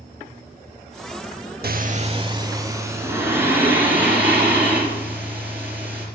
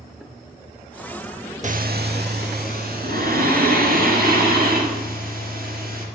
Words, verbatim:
(no speech)